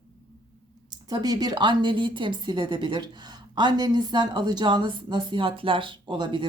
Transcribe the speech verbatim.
Tabii bir anneliği temsil edebilir. Annenizden alacağınız nasihatler olabilir